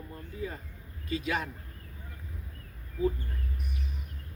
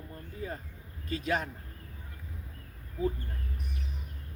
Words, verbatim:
Mwambia kijana, good night.